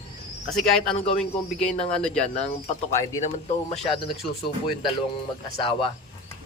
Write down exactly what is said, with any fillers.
Kasi kahit anong gawin kong bigay ng ano dyan, ng patoka, hindi naman to masyado nagsusubo yung dalawang mag-asawa.